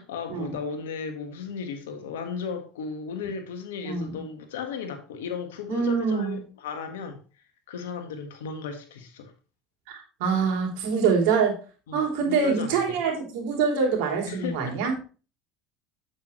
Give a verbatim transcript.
아 뭐 나 음. 오늘 뭐 무슨 일이 있어서 안 좋았고 오늘 무슨 일이 있어서 음. 너무 뭐 짜증이 났고 이런 구구절절 음. 말하면 그 사람들은 도망갈 수도 있어. 아 구구절절? 어 아 근데 구구절절 안 돼. 유창해야지 구구절절도 말할 수 있는 거 아니야?